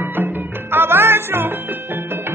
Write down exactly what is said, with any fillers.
Abaixo!